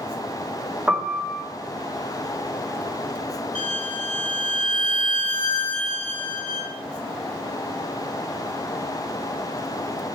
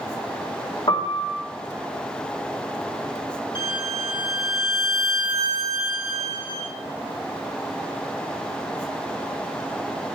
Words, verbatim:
(no speech)